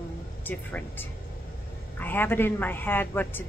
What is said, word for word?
different. I have it in my head what to